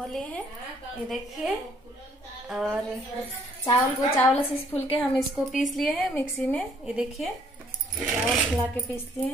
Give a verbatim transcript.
लिए हैं, ये देखिए। और चावल को चावल से फूल के हम इसको पीस लिए हैं मिक्सी में, ये देखिए चावल फुला के पीस लिए हैं।